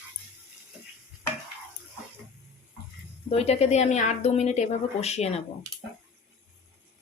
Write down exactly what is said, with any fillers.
দইটাকে দিয়ে আমি আট দু মিনিট এভাবে কষিয়ে নেব।